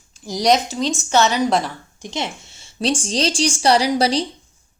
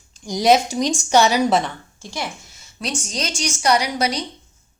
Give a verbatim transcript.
left means कारण बना, ठीक है, मीन्स ये चीज कारण बनी